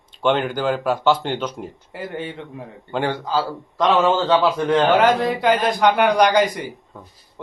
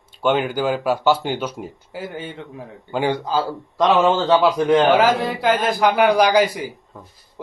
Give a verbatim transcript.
কয় মিনিট হতে পারে? পাঁচ মিনিট দশ মিনিট এইরকম। মানে তারা ওরা মধ্যে যা পারছে ওরা যে কায়দা সাঁটার লাগাইছে